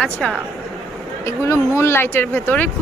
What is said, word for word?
আচ্ছা, এগুলো মুন লাইটের ভেতরে